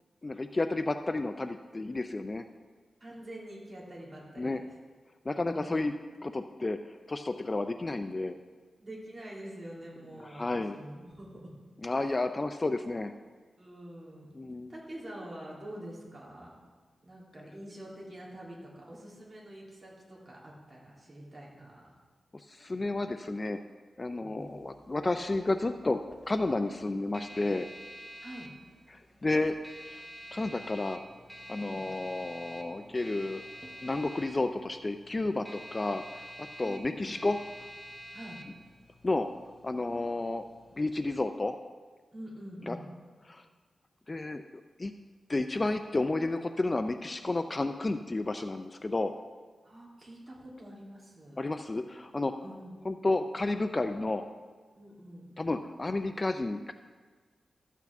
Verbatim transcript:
なんか行き当たりばったりの旅っていいですよね。完全に行き当たりばったりです。ね。なかなかそういうことって年取ってからはできないんで。できないですよね、もうはい。私も。ああ、いや、楽しそうですね。うん。うん、たけさんはどうですか？なんか印象的な旅とか、おすすめの行き先とかあったら知りたいな。おすすめはですね、あうん。の、わ私がずっとカナダに住んでまして、はい。で、カナダから、あのー行ける南国リゾートとして、キューバとか、あとメキシコはい。の、あのービーチリゾートうんうんうが、ん。で、行って一番行って思い出に残ってるのはメキシコのカンクンっていう場所なんですけど、あ、聞いたことあります。ありますあの、うん。うん本当カリブ海の、うん。多分アメリカ人